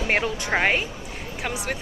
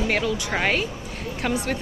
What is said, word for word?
Metal tray. Comes with